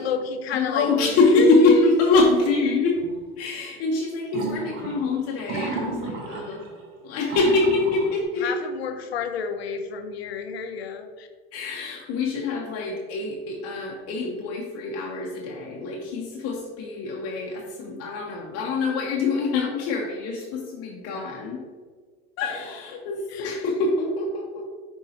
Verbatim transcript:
low-key kind of like... Low-key. Low-key. And she's like, he's working from home today. And I was like, oh. Have him work farther away from your area. We should have like eight uh eight boy-free hours a day. Like he's supposed to be away at some, I don't know. I don't know what you're doing. I don't care, but you're supposed to be gone.